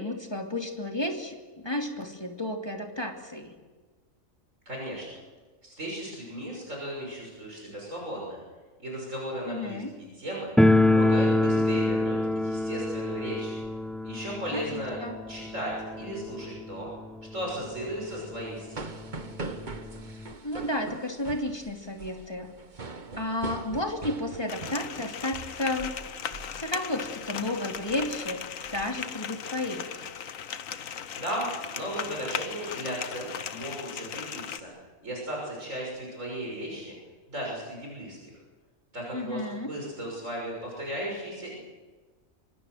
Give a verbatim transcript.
вернуть свою обычную речь, знаешь, после долгой адаптации? Конечно. Встречи с людьми, с которыми чувствуешь себя свободно, и разговоры на Мгм. близкие темы помогают быстрее вернуть естественную речь. Еще полезно Понятно. читать или слушать то, что ассоциируется с твоим стилем. Ну да, это, конечно, логичные советы. А может ли после адаптации остаться все равно что-то новое в речи, даже среди своих? Да, новые выражения или акценты могут закрепиться и остаться частью твоей речи даже среди близких, так как мозг Угу. быстро усваивает повторяющиеся